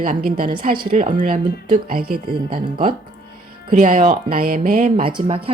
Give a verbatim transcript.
남긴다는 사실을 어느 날 문득 알게 된다는 것. 그리하여 나의 맨 마지막